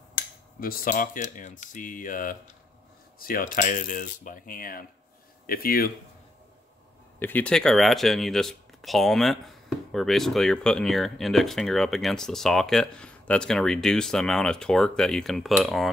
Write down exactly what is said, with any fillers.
the socket and see uh, see how tight it is by hand. If you if you take a ratchet and you just palm it, where basically you're putting your index finger up against the socket, that's going to reduce the amount of torque that you can put on